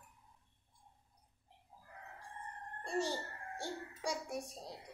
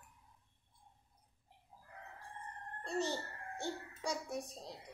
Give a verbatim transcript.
ഇനി ഇപ്പത്തെ സൈഡ്